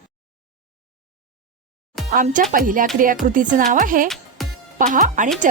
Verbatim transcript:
आमच्या पहिल्या क्रियाकृतीचे नाव आहे पहा आणि